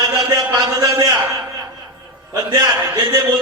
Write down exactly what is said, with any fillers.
हजार द्या, पाच हजार द्या, पण द्या. जे जे